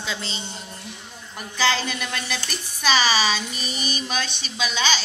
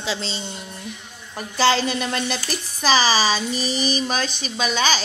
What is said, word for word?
Kaming pagkain na naman na pizza ni Marcy Balay.